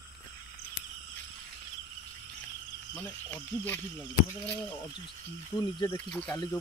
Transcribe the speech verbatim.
माने अजीब अजीब लगे मतलब अजीब तू निजे देखी काली जो